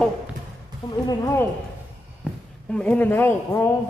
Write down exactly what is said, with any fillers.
Come in and help. Come in and help, bro.